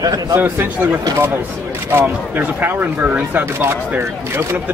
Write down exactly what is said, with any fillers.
So essentially with the bubbles, um, there's a power inverter inside the box there. You open up the